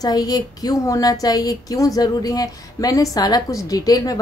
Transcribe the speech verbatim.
चाहिए, क्यों होना चाहिए, क्यों ज़रूरी है, मैंने सारा कुछ डिटेल में